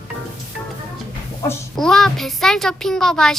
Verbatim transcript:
우와, 뱃살 접힌 거 봐.